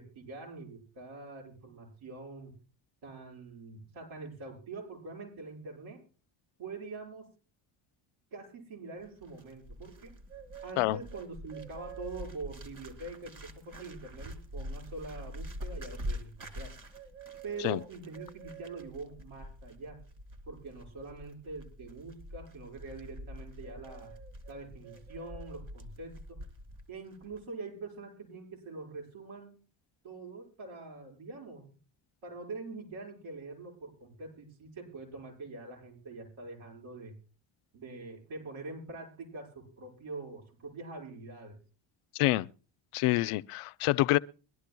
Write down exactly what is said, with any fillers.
investigar ni buscar información tan, o sea, tan exhaustiva, porque obviamente la internet fue, digamos, casi similar en su momento, porque Claro. antes cuando se buscaba todo por bibliotecas, y cosas el internet con una sola búsqueda ya lo podías encontrar. Sí. Pero inteligencia artificial lo llevó más allá, porque no solamente te busca, sino que te da directamente ya la, la definición, los conceptos, e incluso ya hay personas que tienen que se los resuman todos para, digamos, para no tener ni siquiera ni que leerlo por completo. Y sí se puede tomar que ya la gente ya está dejando de, de, de poner en práctica sus propios, sus propias habilidades. Sí, sí, sí, sí. O sea, ¿tú crees